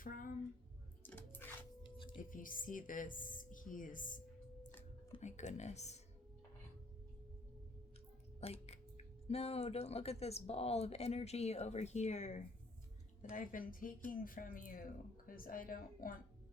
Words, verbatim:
from. If you see this, he is, my goodness. Like, no, don't look at this ball of energy over here that I've been taking from you, because I don't want